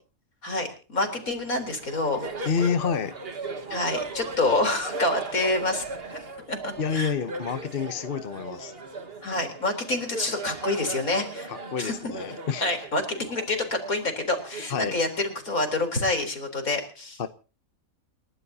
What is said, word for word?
はい。マーケティングなんですけど、ええ、はい。はい。ちょっと変わってます。いやいやいや、マーケティングすごいと思います。はい。マーケティングってちょっとかっこいいですよね。かっこいいですね。はい。マーケティングって言うとかっこいいんだけど、はい。なんかやってることは泥臭い仕事で、はい。